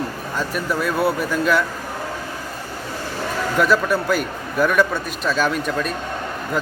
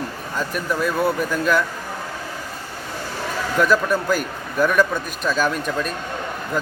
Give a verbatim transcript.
అత్యంత వైభవపేతంగా ధ్వజపటంపై గరుడ ప్రతిష్ఠ గావించబడి